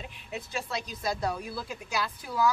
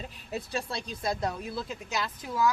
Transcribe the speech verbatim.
It's just like you said, though. You look at the gas too long.